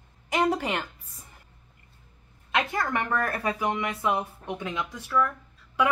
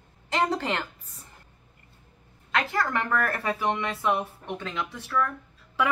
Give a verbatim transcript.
And the pants. I can't remember if I filmed myself opening up this drawer, but